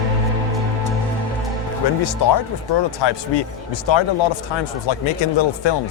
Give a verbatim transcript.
When we start with prototypes, we, we start a lot of times with like making little films.